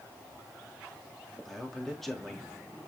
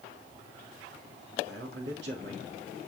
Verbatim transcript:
I opened it gently.